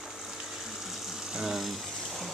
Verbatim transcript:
And